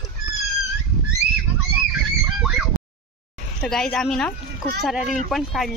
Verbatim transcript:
तर गाईज आम्ही ना खूप साऱ्या रील पण काढल्या.